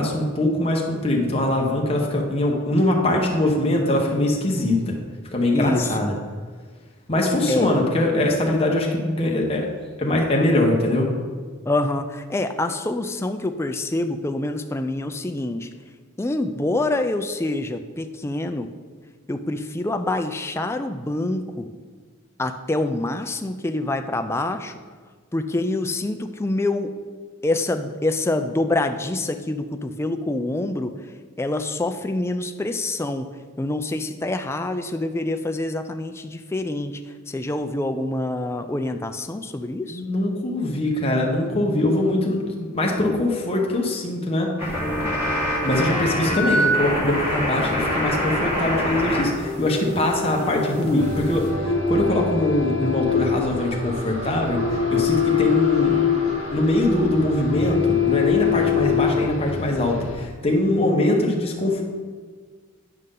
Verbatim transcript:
um pouco mais comprido. Então a alavanca, ela fica em uma parte do movimento, ela fica meio esquisita, fica meio engraçada. Mas funciona, porque a estabilidade eu acho que é, é, mais, é melhor, entendeu? Uhum. É, a solução que eu percebo, pelo menos para mim, é o seguinte: embora eu seja pequeno, eu prefiro abaixar o banco até o máximo que ele vai para baixo, porque aí eu sinto que o meu, essa, essa dobradiça aqui do cotovelo com o ombro, ela sofre menos pressão. Eu não sei se está errado e se eu deveria fazer exatamente diferente. Você já ouviu alguma orientação sobre isso? Nunca ouvi, cara, nunca ouvi. Eu vou muito mais pelo conforto que eu sinto, né? Mas eu já percebi isso também, que eu coloco o banco para baixo e fica mais confortável para o exercício. Eu acho que passa a parte ruim, porque eu, quando eu coloco numa altura razoavelmente confortável, eu sinto que tem um, no meio do, do movimento, não é nem na parte mais baixa nem na parte mais alta, tem um momento de desconforto.